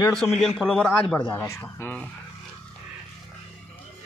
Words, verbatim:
डेढ़ सौ million follower आज बढ़ जाएगा उसका।